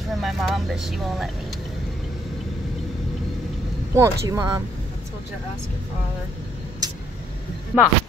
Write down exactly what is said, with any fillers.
For my mom, but she won't let me. Won't you, Mom? I told you to ask your father. Mom.